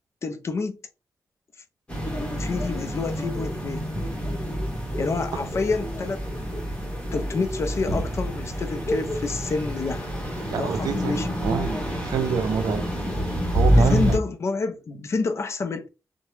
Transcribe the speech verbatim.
تلتمية في دي اللي هو ثلاثة بوينت ثلاثة، يعني هو حرفيا ثلاث تلتمية ثلاثيه اكتر من ستيفن كيري في السن ده. يعني هو ديفندر مرعب، هو ديفندر مرعب، ديفندر احسن من